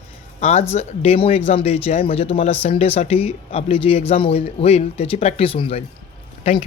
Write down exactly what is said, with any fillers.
आज demo exam द्यायची आहे, म्हणजे तुम्हाला संडेसाठी आपली जी एक्झाम होईल होईल त्याची प्रॅक्टिस होऊन जाईल. थँक्यू.